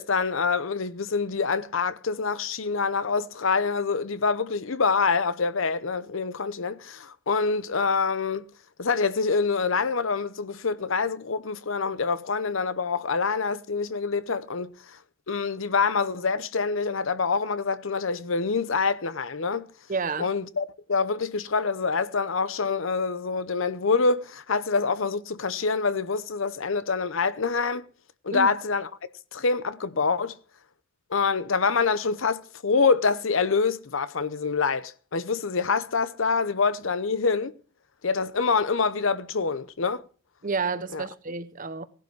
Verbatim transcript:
dann äh, wirklich bis in die Antarktis, nach China, nach Australien. Also die war wirklich überall auf der Welt, ne, auf jedem Kontinent. Und ähm, das hat die jetzt nicht nur alleine gemacht, aber mit so geführten Reisegruppen, früher noch mit ihrer Freundin, dann aber auch alleine, als die nicht mehr gelebt hat. Und mh, die war immer so selbstständig und hat aber auch immer gesagt, du Natalia, ich will nie ins Altenheim. Ne? Ja. Und ja, auch wirklich gesträubt, also als dann auch schon äh, so dement wurde, hat sie das auch versucht zu kaschieren, weil sie wusste, das endet dann im Altenheim. Und da hat sie dann auch extrem abgebaut. Und da war man dann schon fast froh, dass sie erlöst war von diesem Leid. Weil ich wusste, sie hasst das da, sie wollte da nie hin. Die hat das immer und immer wieder betont, ne? Ja, das Ja. verstehe ich auch.